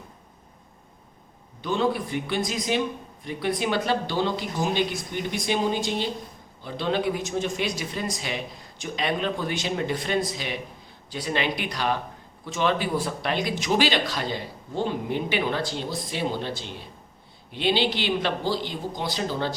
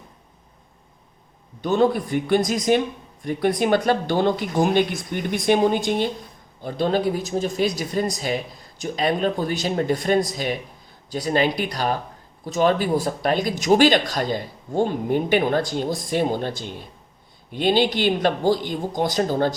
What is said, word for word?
दोनों की frequency same, frequency मतलब दोनों की घूमने की स्पीड भी सेम होनी चाहिए, और दोनों के बीच में जो फेज डिफरेंस है, जो एंगुलर पोजीशन में डिफरेंस है, जैसे नाइन्टी था, कुछ और भी हो सकता है, लेकिन जो भी रखा जाए वो मेंटेन होना चाहिए, वो सेम होना चाहिए। ये नहीं कि मतलब वो वो कांस्टेंट होना चाहिए।